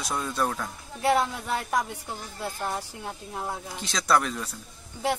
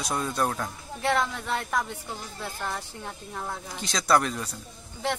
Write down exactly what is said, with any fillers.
সহযোগিতা উঠান গ্রামে যাই তাবিজ কবজ বেচা সিঙ্গা টিঙ্গা লাগা কিসের তাবিজ বেচেন